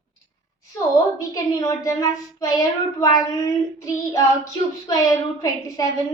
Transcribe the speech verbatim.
So we can denote them as square root one, three, uh, cube square root twenty-seven,